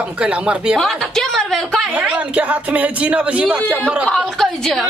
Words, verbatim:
हम कला मरबे हां त के मरबे का है भगवान के हाथ में है जीना जीवा क्या मरत कल कह जे